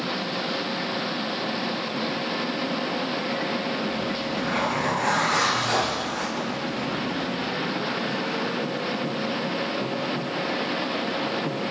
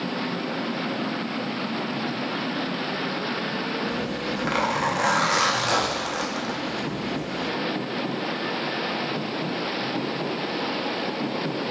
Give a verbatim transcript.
(no speech)